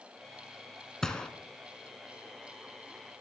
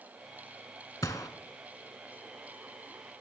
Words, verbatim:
(no speech)